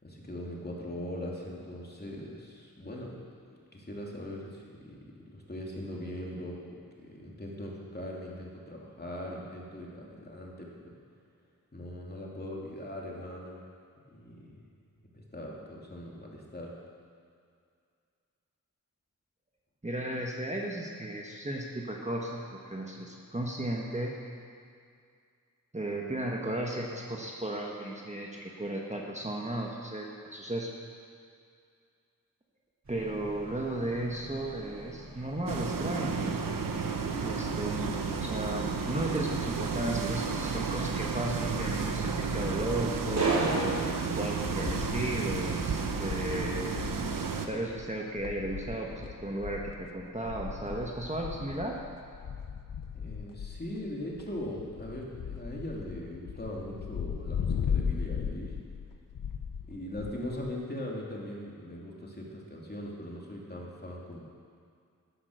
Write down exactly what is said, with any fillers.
Así que dormí cuatro horas, entonces, bueno, quisiera saber si lo estoy haciendo bien, bro, porque intento enfocarme, intento trabajar, intento ir adelante, pero no, no la puedo olvidar, hermano, y, y me está causando malestar. Mira, este, hay veces que suceden este tipo de cosas porque nuestro subconsciente eh, tiende a recordar ciertas cosas por algo que nos había hecho recuerdo de tal persona o sucede, o suceso. Pero luego de eso eh, es normal, es tranqui. Este, o sea, no tiene su importancia, son cosas que pasan, que tienen un significado loco o algo por el estilo. Este, tal vez sea que haya revisado pues, hasta un lugar al que te contaba, ¿sabes? ¿Pasó algo similar? Eh, sí, de hecho, a ver, a ella le gustaba mucho la música de Billie Eilish y lastimosamente a mí también me gustan ciertas canciones, pero no soy tan fan como,